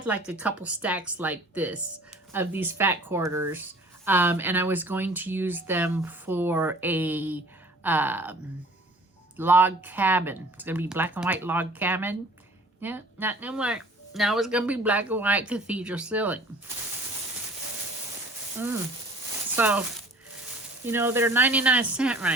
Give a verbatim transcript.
like a couple stacks like this of these fat quarters, um, and I was going to use them for a um, log cabin. It's going to be black and white log cabin. Yeah, not no more. Now it's going to be black and white cathedral ceiling. Mm. So, you know, they're ninety-nine cents right